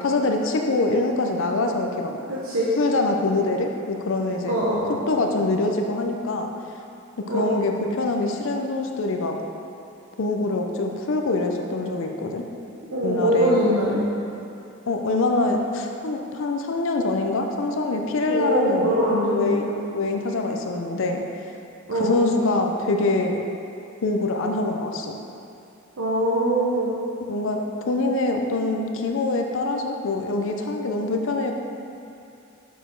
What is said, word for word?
타자들이 치고 일 루까지 나가서 이렇게 막 그치. 풀잖아 그 무대를. 그러면 이제 어. 속도가 좀 느려지고 하니까 그런 어. 게 불편하기 싫은 선수들이 막 보호구를 억지로 풀고 이랬었던 적이 있거든. 옛날에 어, 어 얼마나 한, 한 삼 년 전인가 삼성에 피렐라라는 외인, 외인 타자가 있었는데 그 선수가 되게 보호구를 안 하고 나왔어. 뭔가 본인의 어떤 기호에 따라서 뭐 여기 차는 게 너무 불편해